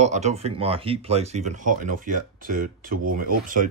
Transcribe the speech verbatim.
I don't think my heat plate's even hot enough yet to, to warm it up. So